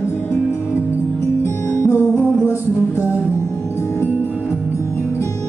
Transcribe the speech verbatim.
No lo has notado.